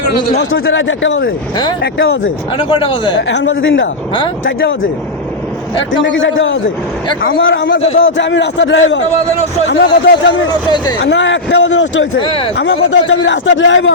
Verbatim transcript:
নষ্ট হচ্ছে রাত একটা বাজে। হ্যাঁ একটা বাজে। এখন কয়টা বাজে? এখন বাজে তিনটা। হ্যাঁ চারটা বাজে। তিনটা কি চারটা বাজে? আমার আমার কথা হচ্ছে আমি রাস্তা ড্রাইভার। আমার কথা হচ্ছে আমি না একটা বাজে নষ্ট হয়েছে। আমার কথা হচ্ছে আমি রাস্তা ড্রাইভার।